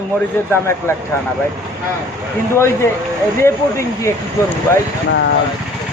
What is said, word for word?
মরিচের দাম এক লাখ টাকা না ভাই, কিন্তু ওই যে রিপোর্টিং দিয়ে কি করবো ভাই না